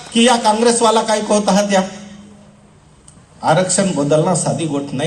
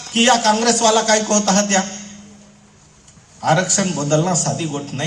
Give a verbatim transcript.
की या काँग्रेसवाला काय कहत आहात, या आरक्षण बदलना साधी गोष्ट नाही.